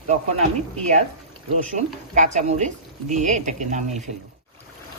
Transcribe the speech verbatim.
তখন আমি পেঁয়াজ, রসুন, কাঁচামরিচ দিয়ে এটাকে নামিয়ে ফেলব।